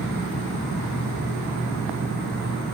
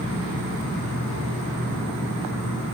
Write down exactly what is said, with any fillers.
(no speech)